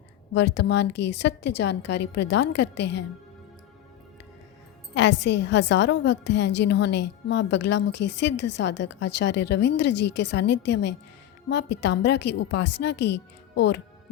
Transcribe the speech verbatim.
वर्तमान की सत्य जानकारी प्रदान करते हैं। ऐसे हजारों भक्त हैं जिन्होंने माँ बगलामुखी सिद्ध साधक आचार्य रविंद्र जी के सानिध्य में माँ पीताम्बरा की उपासना की और